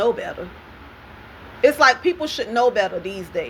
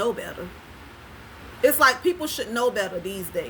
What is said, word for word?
know better. It's like people should know better these days.